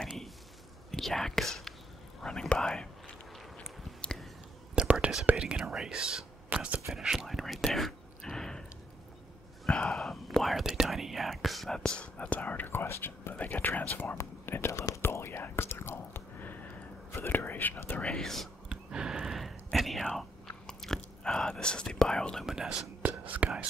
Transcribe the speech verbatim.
any yaks running by. They're participating in a race. That's the finish line right there. Um, why are they tiny yaks? That's that's a harder question. But they get transformed into little dole yaks, they're called, for the duration of the race. Anyhow, uh, this is the bioluminescent sky